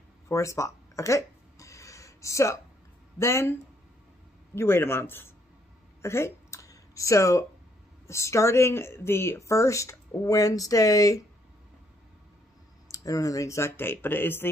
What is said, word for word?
for a spot, okay? So then you wait a month, okay? So starting the first Wednesday, I don't have the exact date, but it is the